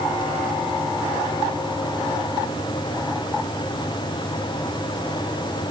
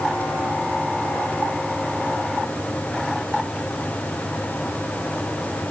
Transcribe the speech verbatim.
(no speech)